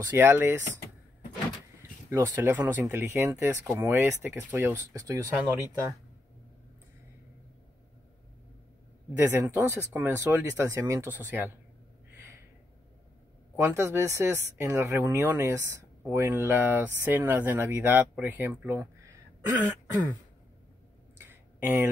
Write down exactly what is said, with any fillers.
sociales, los teléfonos inteligentes como este que estoy, estoy usando ahorita. Desde entonces comenzó el distanciamiento social. ¿Cuántas veces en las reuniones o en las cenas de Navidad, por ejemplo, en